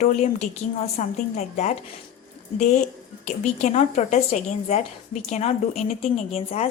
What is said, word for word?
petroleum digging or something like that, they we cannot protest against that. We cannot do anything against. As